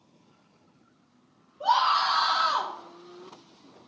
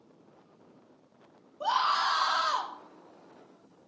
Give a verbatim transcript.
(no speech)